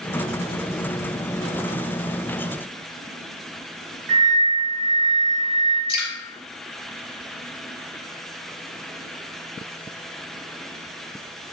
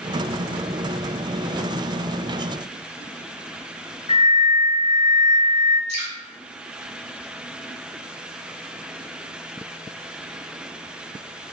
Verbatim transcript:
(no speech)